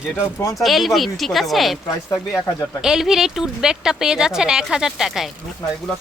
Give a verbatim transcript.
যেটা front side দুবার use করতে পারবেন। প্রাইস থাকবে এক হাজার টাকা। এলভির এই টুথ ব্যাগটা পেয়ে যাচ্ছেন এক হাজার টাকায়। না এগুলো